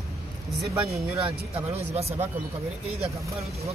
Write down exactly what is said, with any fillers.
Zibanyonyola nti abalonzi basaba akalu kabere either kabalo